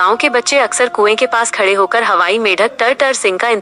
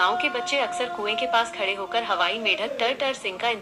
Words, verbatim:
गाँव के बच्चे अक्सर कुएं के पास खड़े होकर हवाई मेढक टर टर सिंह का